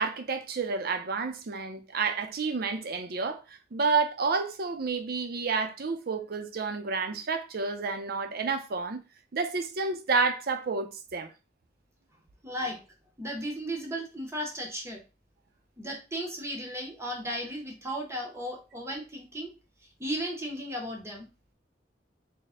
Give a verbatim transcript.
architectural advancement uh, achievements endure, but also maybe we are too focused on grand structures and not enough on the systems that supports them. Like the invisible infrastructure, the things we rely on daily without uh, o- even thinking, even thinking about them.